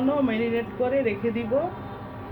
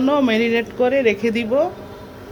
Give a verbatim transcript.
Marinate করে রেখে দিব।